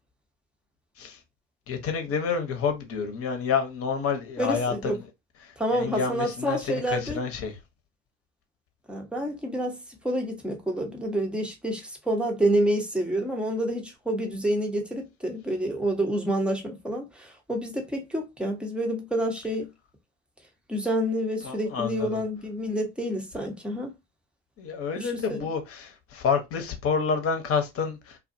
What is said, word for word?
Yetenek demiyorum ki, hobi diyorum. Yani ya normal Böyle s- yok. hayatın Tamam, Hasan engelmesinden Atsal seni şeylerde kaçıran şey. e, belki biraz spora gitmek olabilir. Böyle değişik değişik sporlar denemeyi seviyorum ama onda da hiç hobi düzeyine getirip de böyle orada uzmanlaşmak falan. O bizde pek yok ya. Biz böyle bu kadar şey düzenli ve A- sürekliliği Anladım. olan bir millet değiliz sanki ha. Ya öyle de Düşünsene. bu farklı sporlardan kastın